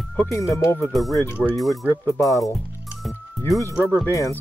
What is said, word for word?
hooking them over the ridge where you would grip the bottle. Use rubber bands